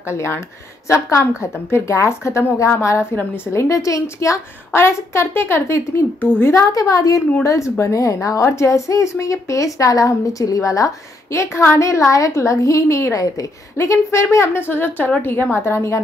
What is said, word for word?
कल्याण, सब काम खत्म। फिर गैस खत्म हो गया हमारा, फिर हमने सिलेंडर चेंज किया और ऐसे करते करते इतनी दुविधा के बाद ये नूडल्स बने हैं ना। और जैसे इसमें ये पेस्ट डाला हमने चिली वाला, ये खाने लायक लग ही नहीं रहे थे। लेकिन फिर भी हमने सोचा चलो ठीक है, माता रानी का